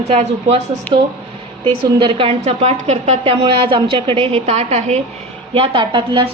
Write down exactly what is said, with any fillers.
आज उपवास असतो, ते सुंदरकांडचा पाठ करतात, त्यामुळे आज आमच्याकडे हे ताट आहे. या ताटातला